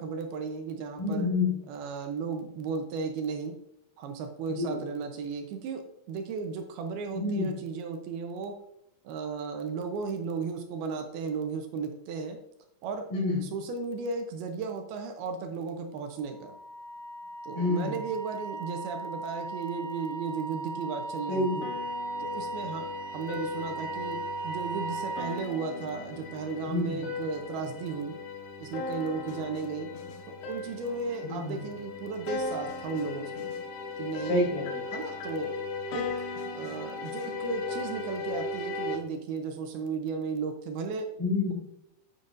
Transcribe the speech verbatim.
खबरें पढ़ी हैं कि जहाँ पर अ, लोग बोलते हैं कि नहीं, हम सबको एक साथ जी। रहना चाहिए क्योंकि देखिए जो खबरें होती हैं, जो हुँ। चीज़ें होती हैं वो अ, लोगों ही लोग ही उसको बनाते हैं, लोग ही उसको लिखते हैं और हुँ। सोशल मीडिया एक ज़रिया होता है और तक लोगों के पहुँचने का। तो मैंने भी एक हुँ। बारी जैसे आपने बताया कि ये ये ये जो युद्ध की बात चल रही थी, बिल्कुल। तो इसमें हाँ, हमने भी सुना था कि जो युद्ध से पहले हुआ था, जो पहलगाम में एक हुँ। त्रासदी हुई, इसमें कई लोगों की जानें गईं, तो उन चीज़ों में आप हुँ। देखेंगे कि पूरा देश साथ था उन लोगों के, कि नहीं सही कह रहे हैं। है ना? तो एक अ, जो एक चीज़ निकल के आती है कि नहीं देखिए जो सोशल मीडिया में लोग थे भले हुँ।